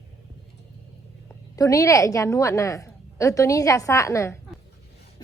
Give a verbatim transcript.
ตัวนี้แหละยานวดน่ะเออตัวนี้ยาสระน่ะ